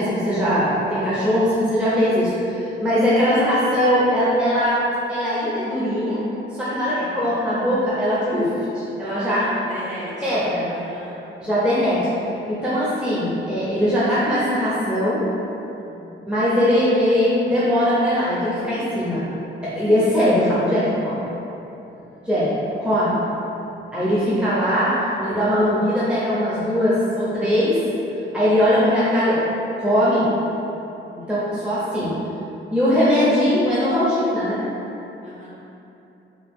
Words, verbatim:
Se você já tem cachorro, se você já fez isso. Mas é aquelas maçã, ela ela ela ainda é durinha, só que na hora que coloca na boca, ela ela já quebra, já derrete. Então, assim, eh, ele já tá com essa ração, mas ele ele demora pra ir lá, eu tenho que ficar em cima. Ele é sério, eu falo: "Jack, come. Jack, come". Aí ele fica lá, ele dá uma lambida, pega umas duas ou três, aí ele olha pra minha cara: "Come". Então, só assim. E o remedinho é Novalgina, né?